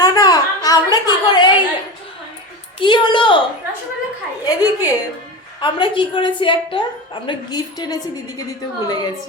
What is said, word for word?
না না আমরা কি করে এই কি হলো রসগোল্লা খাই এদিকে আমরা কি করেছি একটা আমরা গিফট এনেছি দিদিকে দিতে ভুলে গেছি